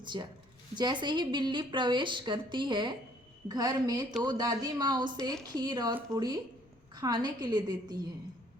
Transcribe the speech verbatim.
जैसे ही बिल्ली प्रवेश करती है घर में तो दादी माँ उसे खीर और पूड़ी खाने के लिए देती है।